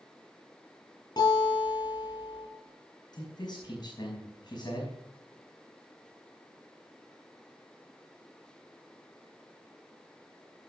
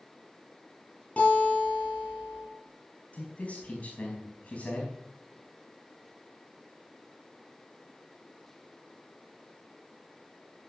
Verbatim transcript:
"Take this peach, then," she said.